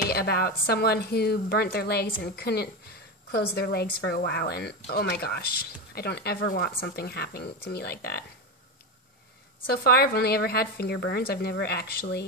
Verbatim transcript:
about someone who burnt their legs and couldn't close their legs for a while, and oh my gosh, I don't ever want something happening to me like that. So far, I've only ever had finger burns. I've never actually